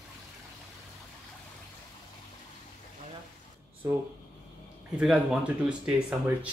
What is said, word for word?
So if you guys wanted to stay somewhere cheap,